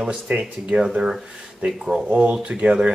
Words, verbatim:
stay together, they grow old together,